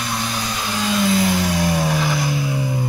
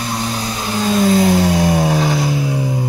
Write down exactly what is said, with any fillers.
(no speech)